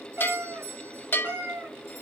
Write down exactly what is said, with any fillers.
(no speech)